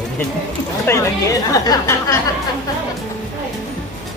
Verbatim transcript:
Patay na kid.